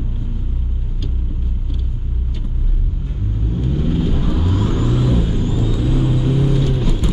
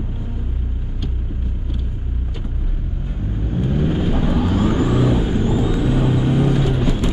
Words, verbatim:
(no speech)